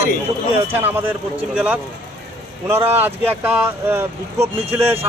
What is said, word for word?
হচ্ছেন আমাদের পশ্চিম জেলার, ওনারা আজকে একটা বিক্ষোভ মিছিলে